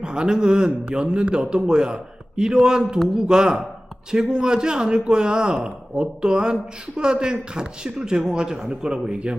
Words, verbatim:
반응은 였는데 어떤 거야? 이러한 도구가 제공하지 않을 거야. 어떠한 추가된 가치도 제공하지 않을 거라고 얘기합니다.